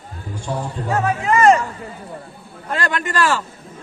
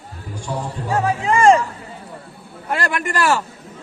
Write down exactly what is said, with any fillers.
আরে বান্টি দা